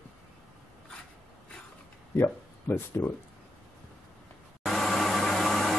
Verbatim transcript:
Yep, let's do it.